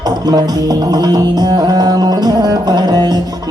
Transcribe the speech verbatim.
Medina മുനവറയിൽ